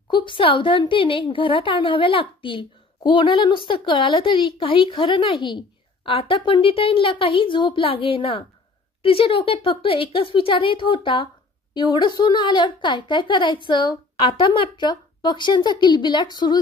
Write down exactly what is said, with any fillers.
खूप सावधानतेने घरात आणाव्या लागतील. कोणाला नुसतं कळालं तरी काही खरं नाही. आता पंडिताईंना काही झोप लागेना. तिच्या डोक्यात फक्त एकच विचार येत होता, एवढं सोनं आल्यावर काय काय करायचं. आता मात्र पक्ष्यांचा किलबिलाट सुरू